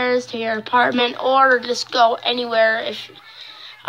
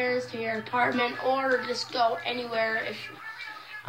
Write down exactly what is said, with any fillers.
to your apartment, or just go anywhere if